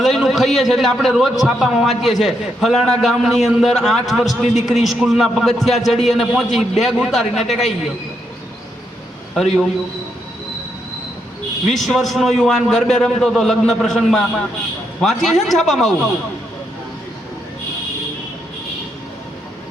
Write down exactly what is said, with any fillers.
મલાઈનું ખાઈએ છીએ એટલે આપણે રોજ છાપામાં વાંચીએ છીએ ફલાણા ગામની અંદર આઠ વર્ષની દીકરી સ્કૂલના પગથિયા ચડી અને પહોંચી બેગ ઉતારીને ટેકાઈ ગયો. હરિઓમ. વીસ વર્ષનો યુવાન ગરબે રમતો હતો લગ્ન પ્રસંગમાં, વાંચીએ છે ને છાપામાં આવું.